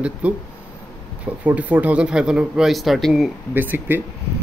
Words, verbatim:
to forty-four thousand five hundred starting basic पे